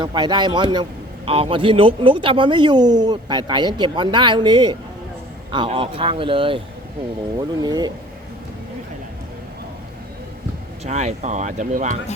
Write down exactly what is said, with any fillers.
ยังไปได้มอนยังออกมาที่นุกนุกจับบอลไม่อยู่แต่แต่ยังเก็บบอลได้ลูกนี้อ้าวออกข้างไปเลยโอ้โหลูกนี้ใช่ต่ออาจจะไม่วาง